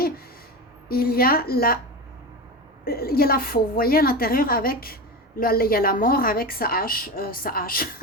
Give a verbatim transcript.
il y a la, il y a la faux. Vous voyez à l'intérieur avec, là, il y a la mort avec sa hache, euh, sa hache.